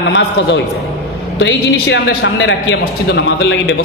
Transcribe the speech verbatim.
নামাজ কাজা হয়ে যায়। তো এই জিনিসের আমরা সামনে রাখিয়া মসজিদে নামাজের লাগি